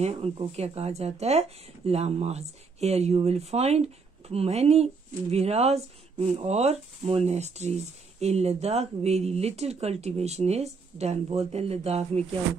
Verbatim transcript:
हैं उनको क्या कहा जाता है, लामाज। Hair you will find many विहारास और monasteries. In Ladakh very little cultivation is done. बोलते हैं लद्दाख में क्या होता